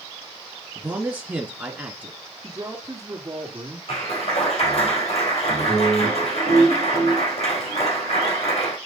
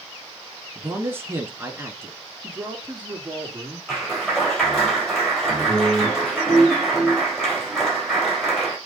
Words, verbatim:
Upon this hint, I acted. He dropped his revolver.